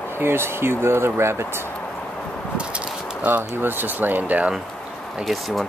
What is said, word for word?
Here's Hugo the rabbit. Oh, he was just laying down. I guess he wants